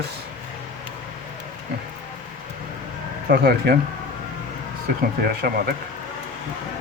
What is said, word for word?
Takarken sıkıntı yaşamadık.